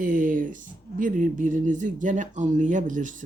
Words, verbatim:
bir birbirinizi gene anlayabilirsiniz.